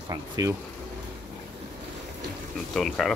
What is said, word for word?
phẳng phiu, tồn khá là